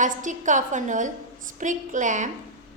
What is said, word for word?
plastic का funnel, स्प्रिक lamp,